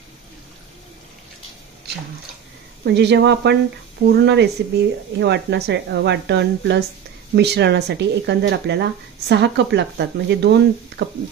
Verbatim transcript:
म्हणजे जेव्हा आपण पूर्ण रेसिपी हे वाटण्यासाठी वाटण प्लस मिश्रणासाठी एकंदर आपल्याला सहा कप लागतात, म्हणजे दोन कप